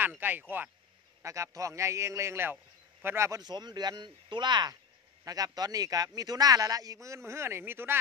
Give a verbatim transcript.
อันใกล้คลอดนะครับท้องใหญ่เองเลงแล้วเพิ่นว่าเพิ่นสมเดือนตุลานะครับตอนนี้ก็มิถุนาแล้วละอีกมื้อมื้อนี่มิถุนา